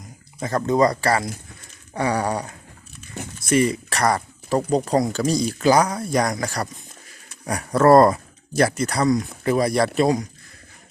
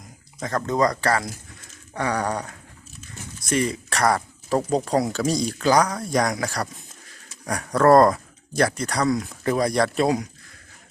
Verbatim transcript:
นะครับหรือว่าการสี่ขาดตกบกพร่องก็มีอีกหลายอย่างนะครับรอญาติธรรมหรือว่าญาติโยม